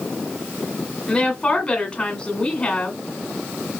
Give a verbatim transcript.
And they have far better times than we have.